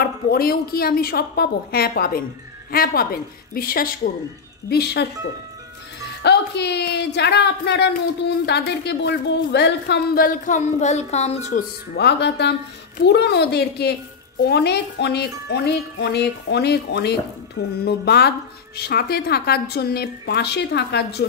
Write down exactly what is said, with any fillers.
তারপরেও কি আমি সব পাবো? হ্যাঁ পাবেন, হ্যাঁ পাবেন, বিশ্বাস করুন, বিশ্বাস করুন। ওকে, যারা আপনারা নতুন তাদেরকে বলবো ওয়েলকাম ওয়েলকাম ওয়েলকাম, সুস্বাগতম। পুরনোদেরকে অনেক অনেক অনেক অনেক অনেক অনেক ধন্যবাদ সাথে থাকার জন্যে, পাশে থাকার জন্য।